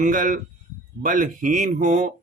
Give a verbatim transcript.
मंगल बलहीन हो